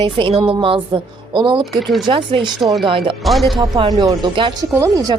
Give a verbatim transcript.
Neyse inanılmazdı. Onu alıp götüreceğiz ve işte oradaydı. Adeta parlıyordu. Gerçek olamayacak